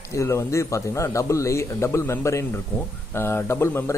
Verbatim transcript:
இதில் வந்து பார்த்தீங்கன்னா டபுள் லே டபுள் மெம்பரேன் இருக்கும். Double membrane